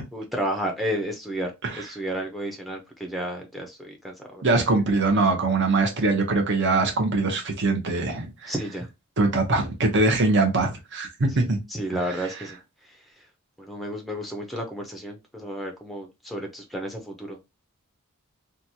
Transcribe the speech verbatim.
O trabajar, eh, estudiar, estudiar algo adicional porque ya, ya estoy cansado Ya has de... cumplido, no, con una maestría yo creo que ya has cumplido suficiente Sí, ya, tu etapa, que te dejen ya en paz. sí, sí, la verdad es que sí. Bueno, me, gus- me gustó mucho la conversación, pues a ver como sobre tus planes a futuro.